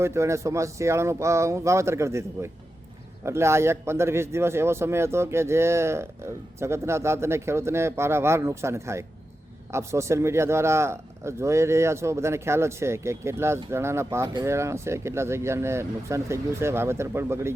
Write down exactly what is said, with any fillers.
હોય તો એને ચોમાસા શિયાળાનું હું વાવેતર કરી દીધું હોય. એટલે આ એક પંદર વીસ દિવસ એવો સમય હતો કે જે જગતના તાત અને ખેડૂતને પારાવાર નુકસાન થાય. આપ સોશિયલ મીડિયા દ્વારા જોઈ રહ્યા છો, બધાને ખ્યાલ જ છે કે કેટલા જણાના પાક વેરાણ છે, કેટલા જગ્યાને નુકસાન થઈ ગયું છે, વાવેતર પણ બગડી